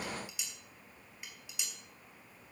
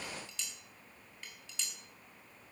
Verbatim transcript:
(no speech)